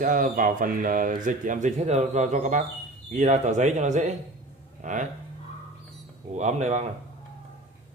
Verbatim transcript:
Vào phần dịch thì em dịch hết cho, cho, cho các bác, ghi ra tờ giấy cho nó dễ. Đấy, ủ ấm đây bác này.